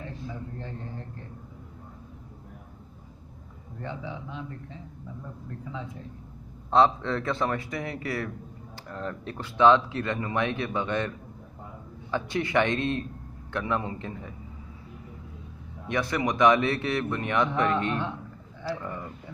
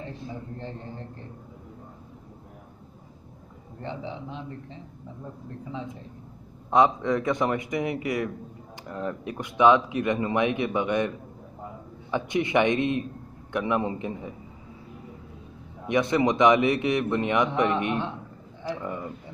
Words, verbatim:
एक नज़रिया यह है कि ज़्यादा ना लिखें, मतलब लिखना चाहिए। आप क्या समझते हैं कि एक उस्ताद की रहनुमाई के बग़ैर अच्छी शायरी करना मुमकिन है, या सिर्फ मुताले के बुनियाद पर ही?